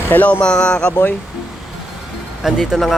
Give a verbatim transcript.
Hello mga kaboy. Andito na nga